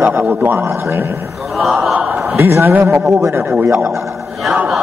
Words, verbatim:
ဟိုသွားတာဆိုရင်ဒီဆိုင်ပဲမပို့ဘဲနဲ့ဟိုရောက်တာ